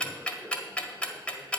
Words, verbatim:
(no speech)